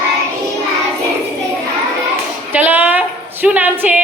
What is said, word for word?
ચલો, શું નામ છે?